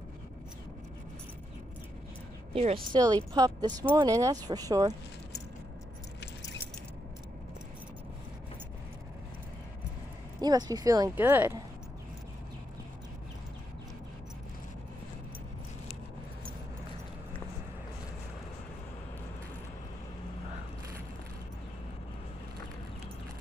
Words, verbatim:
You're a silly pup this morning, that's for sure. You must be feeling good.